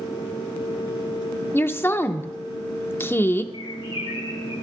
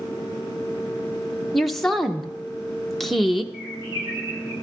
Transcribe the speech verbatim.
Your son. Key.